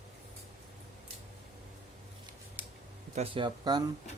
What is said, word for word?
Kita siapkan